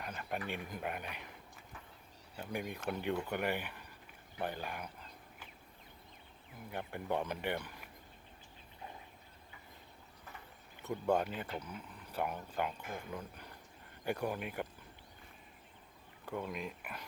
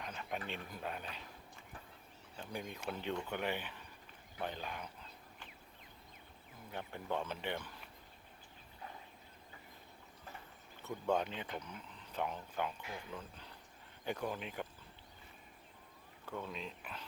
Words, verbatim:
ปลานิลปลาอะไรไม่มีคนอยู่ก็เลยปล่อยล้างครับเป็นบ่อเหมือนเดิมขุดบ่อนี่ถมสองสองโคกนู้นไอ้โคกนี้กับโคกนี้